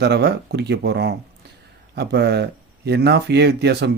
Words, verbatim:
தடவை குறிக்க போகிறோம். அப்போ என் ஆஃப் ஏ வித்தியாசம்